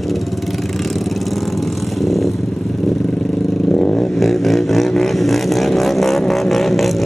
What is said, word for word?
(no speech)